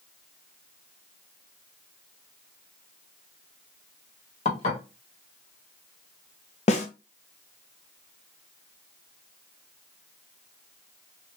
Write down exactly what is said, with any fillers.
(no speech)